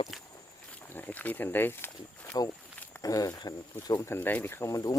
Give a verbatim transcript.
ไอ้ที่ทันได้เข้าเออขันผู้ชมทันได้ที่เข้ามาดู